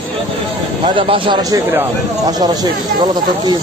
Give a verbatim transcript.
هذا ب عشرة شيكل يا عم، عشرة شيكل، شوكولاتة تركية.